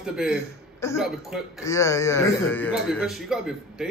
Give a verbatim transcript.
to be, you gotta be quick. Yeah, yeah, yeah, yeah. You gotta yeah, be, yeah. you gotta be.